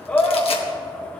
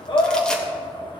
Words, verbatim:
(no speech)